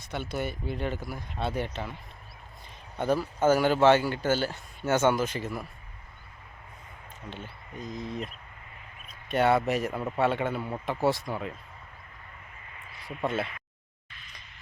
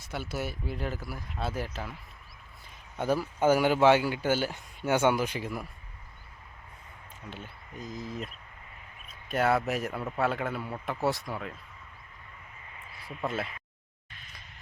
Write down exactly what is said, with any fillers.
സ്ഥലത്ത് പോയി വീഡിയോ എടുക്കുന്നത് ആദ്യമായിട്ടാണ്. അതും അതങ്ങനെ ഒരു ഭാഗ്യം കിട്ടിയതിൽ ഞാൻ സന്തോഷിക്കുന്നു. ഉണ്ടല്ലേ ഈ ക്യാബേജ്, നമ്മുടെ പാലക്കാടൻ മുട്ടക്കോസ് എന്ന് പറയും. സൂപ്പറല്ലേ.